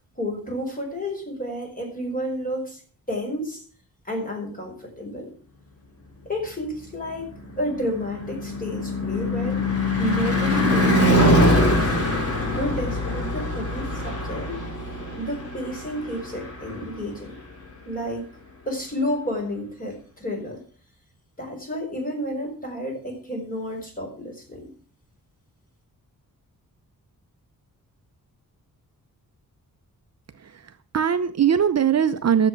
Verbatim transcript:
courtroom footage where everyone looks tense and uncomfortable. It feels like a dramatic stage play where nobody but despite the heavy subject, the pacing keeps it engaging, like a slow burning th- thriller. That's why even when I'm tired, I cannot stop listening. And you know, there is another